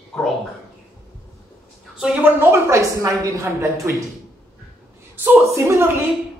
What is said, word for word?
Krog. So he won Nobel Prize in nineteen twenty. So similarly,